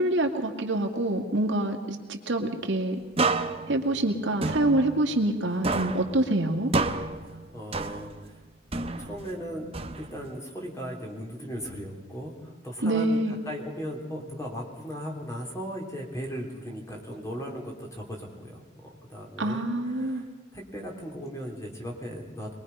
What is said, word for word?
편리할 것 같기도 하고 뭔가 이 직접 이렇게 해 보시니까 사용을 해 보시니까 좀 어떠세요? 어 처음에는 일단 소리가 이제 문 두드리는 소리였고 또 사람이 네. 가까이 오면 '어 누가 왔구나.' 하고 나서 이제 벨을 누르니까 좀 놀라는 것도 적어졌고요. 어 그다음에 아. 택배 같은 거 오면 이제 집 앞에 놔